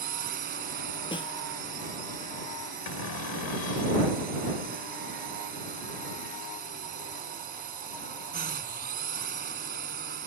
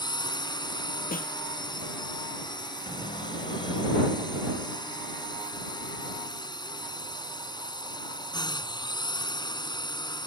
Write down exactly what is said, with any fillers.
(no speech)